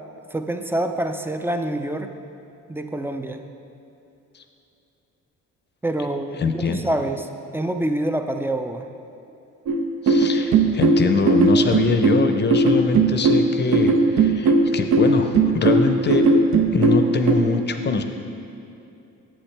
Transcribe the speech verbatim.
fue pensado para ser la New York de Colombia. Pero, tú Entiendo, sabes, hemos vivido la patria boba. entiendo, no sabía yo, yo solamente sé que, que bueno, realmente no tengo mucho conocimiento